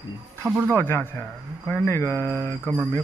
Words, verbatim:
嗯，他不知道价钱，关键那个哥们儿没